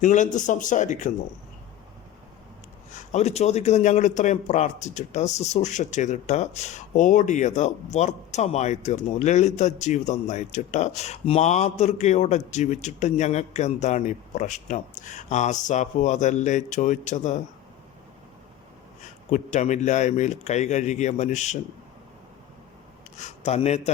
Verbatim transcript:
നിങ്ങളെന്ത് സംസാരിക്കുന്നു? അവർ ചോദിക്കുന്നത്, ഞങ്ങൾ ഇത്രയും പ്രാർത്ഥിച്ചിട്ട് ശുശ്രൂഷ ചെയ്തിട്ട് ഓടിയത് വ്യർത്ഥമായി തീർന്നു. ലളിത ജീവിതം നയിച്ചിട്ട് മാതൃകയോടെ ജീവിച്ചിട്ട് ഞങ്ങൾക്ക് എന്താണ് ഈ പ്രശ്നം? ആസാഫ് അതല്ലേ ചോദിച്ചത്? കുറ്റമില്ലായ്മയിൽ കൈ കഴുകിയ മനുഷ്യൻ, തന്നെ